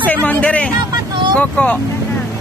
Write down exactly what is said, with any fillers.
Say Mondere, Coco.